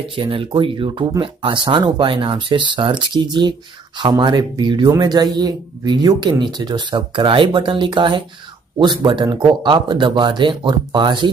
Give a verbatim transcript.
channel को YouTube में आसान उपाय नाम से सर्च कीजिए, हमारे वीडियो में जाइए, वीडियो के नीचे जो सब्सक्राइब बटन लिखा है उस बटन को आप दबा दें और पास ही